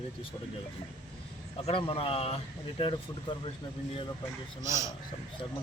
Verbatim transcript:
తీసుకోవడం జరుగుతుంది. అక్కడ మన రిటైర్డ్ ఫుడ్ కార్పొరేషన్ ఆఫ్ ఇండియాలో పనిచేస్తున్న శర్మ